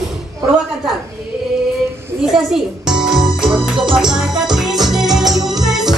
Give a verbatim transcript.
Puro a cantar. Dice así. Cuando papá